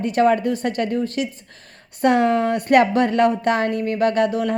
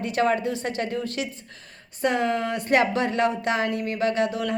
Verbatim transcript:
तिच्या वाढदिवसाच्या दिवशीच स स्लॅब भरला होता आणि मी बघा दोन